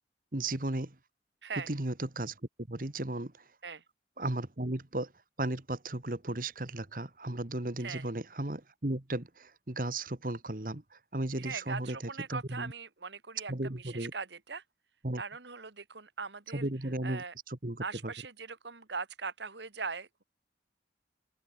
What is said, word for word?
জীবনে হ্যাঁ, প্রতিনিয়ত কাজ করতে পারি। যেমন হ্যাঁ, আমার পানির প পানির পাত্রগুলো পরিষ্কার রাখা। আমরা দৈনন্দিন হ্যাঁ, জীবনে আমা আমি একটা গাছ রোপণ করলাম। আমি যদি হ্যাঁ, গাছ শহরে থাকি রোপণের কথা তাহলে আমি মনে করি একটা ছাদের উপরে বিশেষ কাজ এটা। অনেক কারণ হলো দেখুন আমাদের ছাদের উপরে অ্যা আমি গাছ রোপণ করতে পারি। আশপাশে যেরকম গাছ কাটা হয়ে যায়